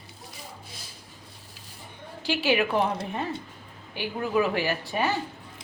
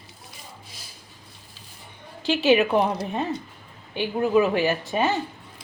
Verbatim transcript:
ঠিক এরকম হবে। হ্যাঁ, এই গুঁড়ো গুঁড়ো হয়ে যাচ্ছে। হ্যাঁ।